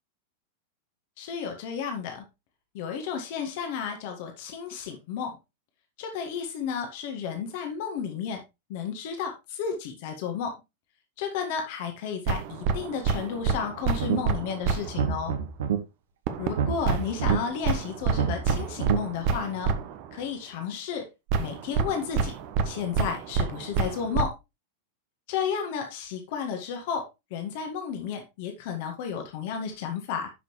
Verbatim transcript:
是有这样的，有一种现象啊，叫做清醒梦。这个意思呢，是人在梦里面能知道自己在做梦。这个呢，还可以在一定的程度上控制梦里面的事情哦。如果你想要练习做这个清醒梦的话呢，可以尝试每天问自己，现在是不是在做梦？这样呢，习惯了之后，人在梦里面也可能会有同样的想法。